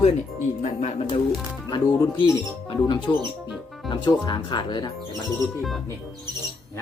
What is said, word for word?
เพื่อนเนี่ยนี่มันมามาดูมาดูรุ่นพี่นี่มาดูนำโชคนี่นำโชคหางขาดเลยนะแต่มาดูรุ่นพี่ก่อนนี่